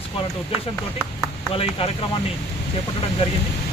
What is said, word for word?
తీసుకోవాలనే ఉద్దేశంతో వాళ్ళ ఈ కార్యక్రమాన్ని చేపట్టడం జరిగింది.